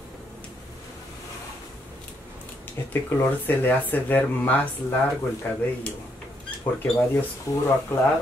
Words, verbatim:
Este color se le hace ver más largo el cabello, porque va de oscuro a claro.